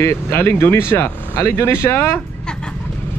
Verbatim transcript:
Aling Jonisha. Aling Jonisha.